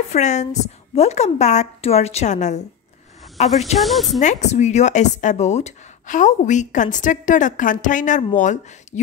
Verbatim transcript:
Hi friends, welcome back to our channel. Our channel's next video is about how we constructed a container mall